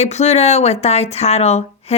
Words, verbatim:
Pluto with thy title